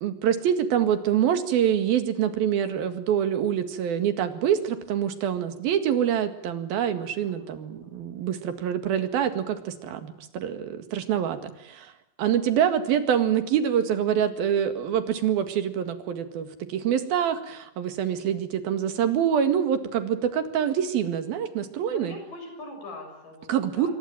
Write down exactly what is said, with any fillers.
М, простите, там вот можете ездить, например, вдоль улицы не так быстро, потому что у нас дети гуляют там, да, и машина там быстро про пролетает, но как-то странно, стра страшновато. А на тебя в ответ там накидываются, говорят, э: "А почему вообще ребенок ходит в таких местах? А вы сами следите там за собой". Ну, вот как будто как-то агрессивно, знаешь, настроены. Не хочет поругаться, Как буд да?